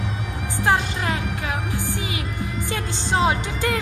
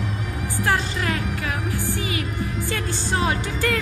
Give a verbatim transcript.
Star Trek, ma sì, si è dissolto.